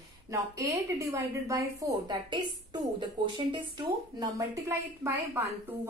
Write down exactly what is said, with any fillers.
Now eight divided by four, that is two. The quotient is two. Now multiply it by one. two